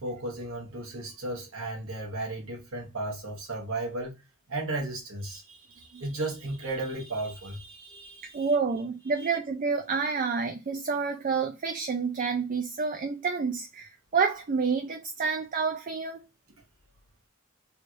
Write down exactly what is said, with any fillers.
focusing on two sisters and their very different paths of survival and resistance. It's just incredibly powerful. Whoa, W W two historical fiction can be so intense. What made it stand out for you?